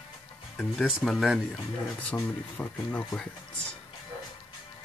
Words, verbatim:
In this millennium, we have so many fucking knuckleheads.